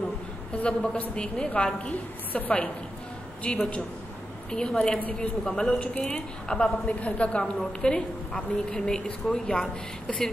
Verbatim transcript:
हज़रत अबू बकर सिद्दीक ने गार की सफाई की। जी बच्चों, ये हमारे एमसीक्यूज़ मुकम्मल हो चुके हैं। अब आप अपने घर का काम नोट करें, आपने ये घर में इसको याद